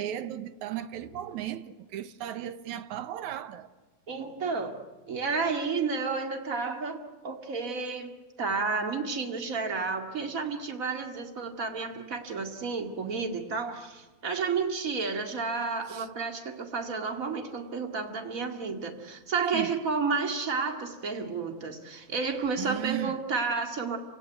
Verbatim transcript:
medo de estar naquele momento, porque eu estaria assim apavorada. Então, e aí, né, eu ainda tava, ok, tá mentindo geral, porque já menti várias vezes quando eu tava em aplicativo assim, corrida e tal. Eu já mentia, era já uma prática que eu fazia normalmente quando perguntava da minha vida. Só que aí ficou mais chato as perguntas. Ele começou a Hum, perguntar se eu